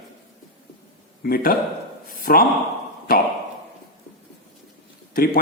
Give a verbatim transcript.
meter from top. three point